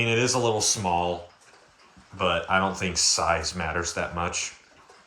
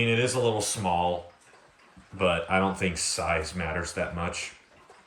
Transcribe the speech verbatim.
I mean, it is a little small, but I don't think size matters that much.